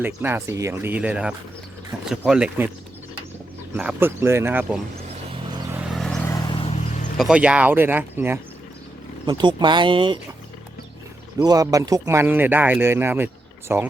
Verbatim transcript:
เหล็กหน้าสีอย่างดีเลยนะครับเฉพาะเหล็กนี่หนาปึกเลยนะครับผมแล้วก็ยาวด้วยนะเนี่ยบรรทุกไม้หรือว่าบรรทุกมันเนี่ยได้เลยนะครับเนี่ยสอง